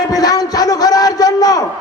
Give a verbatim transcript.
বিধান চালু করার জন্য